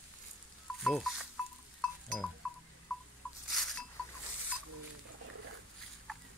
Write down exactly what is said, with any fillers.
Oh. Ah.